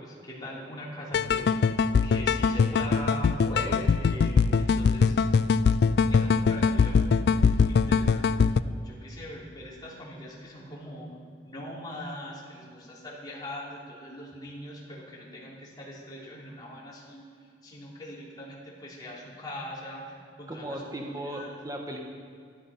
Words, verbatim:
Pues, ¿qué tal una casa que, que sí separa poderes? Que entonces, esa comparativa es muy interesante. Yo qué sé, ver estas familias que son como nómadas, que les gusta estar viajando, entonces los niños, pero que no tengan que estar estrechos en una van así, sino que directamente pues sea su casa, con todas las Como tipo comodidades. la película.